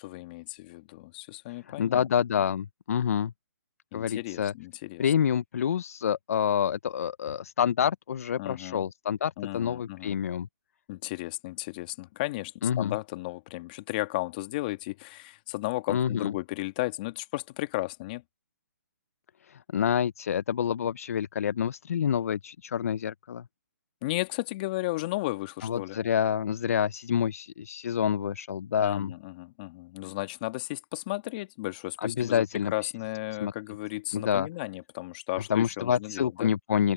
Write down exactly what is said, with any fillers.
Что вы имеете в виду? Всё с вами понятно. Да-да-да. Мгм. Как говорится, Интересно интересно. премиум плюс, а, это, э, э, стандарт уже Мгм. прошел. Стандарт- это Мгм новый мгм. премиум. Интересно интересно. Конечно, Мгм. стандарт- это новый премиум. Еще три аккаунта сделаете и с одного аккаунта на Мгм. другой перелетаете. Ну, это ж просто прекрасно, нет? Знаете, это было бы вообще великолепно. Вы смотрели новое ч "Черное зеркало"? Нет, кстати говоря, уже новое вышло, А что вот ли? зря зря. седьмой се сезон вышел, да. Мгм мгм мгм. Ну, значит, надо сесть посмотреть. Большое спасибо за Обязательно посидите, прекрасное, как посмотрите. говорится, Да. напоминание, потому что, а что Потому еще что вы нужно делать, отсылку да? не поняли.